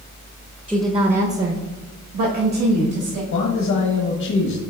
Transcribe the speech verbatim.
She did not answer, but continued to stare. Why does I am cheese?